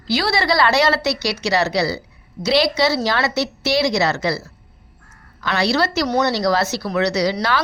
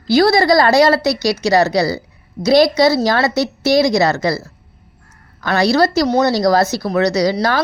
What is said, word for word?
யூதர்கள் அடையாளத்தை கேட்கிறார்கள், கிரேக்கர் ஞானத்தை தேடுகிறார்கள். ஆனால் இருபத்தி மூணு நீங்கள் வாசிக்கும் பொழுது, நாங்கள்